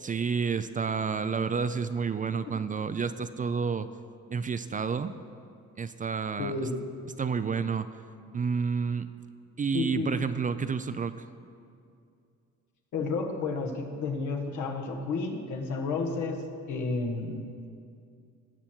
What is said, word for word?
Sí, está, la verdad sí es muy bueno cuando ya estás todo enfiestado, está, es- Sí, está muy bueno. Mm, y, y por y ejemplo, ¿qué te gusta el rock? el rock, bueno, es que de niño escuchaba mucho Queen, Guns N' Roses, em,